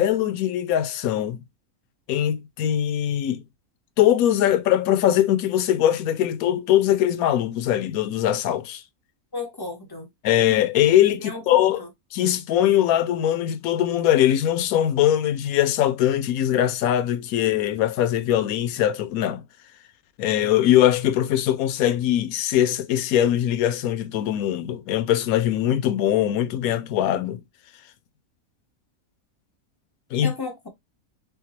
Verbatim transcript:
elo de ligação entre todos, para fazer com que você goste daquele todo, todos aqueles malucos ali do- dos assaltos. Concordo. É, é ele que, Não to, concordo. que expõe o lado humano de todo mundo ali. Eles não são um bando de assaltante desgraçado que é- vai fazer violência a troco. Não. É, eu- E eu, acho que o professor consegue ser essa- esse elo de ligação de todo mundo. É um personagem muito bom, muito bem atuado. Eu E concordo.